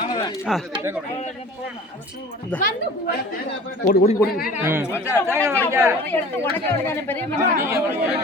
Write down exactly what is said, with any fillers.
ஓடி ஓடி ஓடி